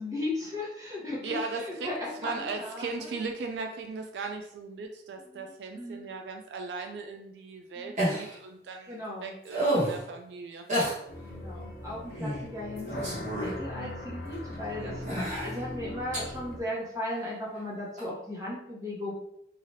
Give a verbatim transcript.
Lied. Ja, das kriegt man als Kind viele Kinder kriegen das gar nicht so mit, dass das Hänschen Mhm. ja ganz alleine in die Welt zieht und dann Genau. weg ist von Oh. der Familie. Genau. Auch 'n Klassiker, „Hänsel und Gretel“ als Lied, weil das also, hat mir immer schon sehr gefallen, einfach wenn man dazu auch die Handbewegung